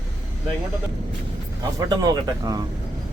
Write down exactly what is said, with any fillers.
ഇങ്ങോട്ട് നോക്കട്ടെ.